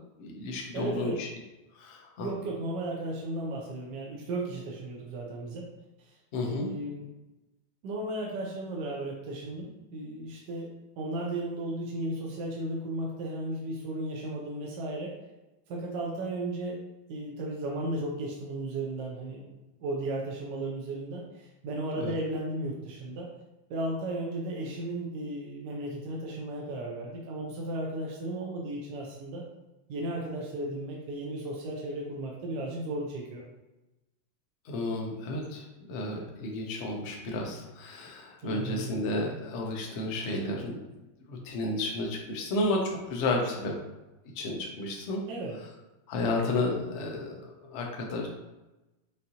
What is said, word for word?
İlişkide Evet, olduğun evet. kişi. Ha. Yok, yok, normal arkadaşlarımdan bahsediyorum. Yani üç dört kişi taşınıyorduk zaten biz hep. Hı hı. İii, normal arkadaşlarımla beraber hep taşındım. İii, işte, onlar da yanımda olduğu için yeni sosyal çevre kurmakta herhangi bir sorun yaşamadım vs. Fakat altı ay önce, iii, tabii zaman da çok geçti bunun üzerinden, hani, o diğer taşınmaların üzerinden. Ben o arada Evet. evlendim yurt dışında ve altı ay önce de eşimin, iii, memleketine taşınmaya karar verdik ama bu sefer arkadaşlarım olmadığı için aslında yeni arkadaşlar edinmek ve yeni bir sosyal çevre kurmakta birazcık zorluk çekiyorum. Imm, evet, eee, ilginç olmuş biraz. Hı hı. Öncesinde alıştığın şeylerin, rutinin dışına çıkmışsın ama çok güzel bir sebep için çıkmışsın. Evet. Hayatını, eee, arkada